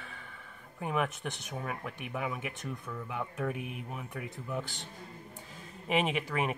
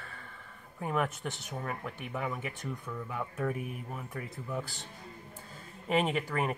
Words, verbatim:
Pretty much this assortment with the buy one get two for about thirty-one, thirty-two bucks. And you get three in a